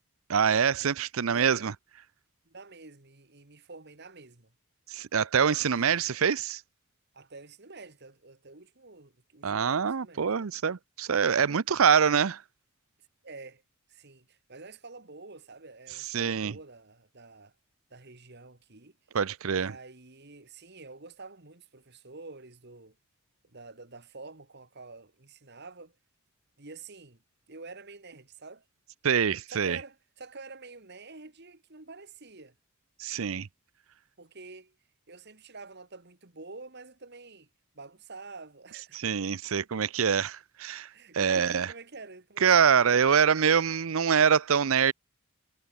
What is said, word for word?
Ah, é? Sempre estudei na mesma? Na mesma, e, e me formei na mesma. Se- Até o ensino médio você fez? Até o ensino médio, até, até o último, o último ano do Ah, ensino pô, médio. isso é, isso é, é muito raro, né? É, sim. Mas é uma escola boa, sabe? É uma escola Sim, boa da, da, da região aqui. pode E crer. aí, sim, eu gostava muito dos professores, do, da, da, da forma com a qual ensinava. E assim, eu era meio nerd, sabe? Sei, Só que eu sei. era, só que eu era meio nerd que não parecia. Sim. Porque eu sempre tirava nota muito boa, mas eu também bagunçava. Sim, sei como é que é. E você, É, como é que era? Como é que você era? cara, eu era meio, não era tão nerd.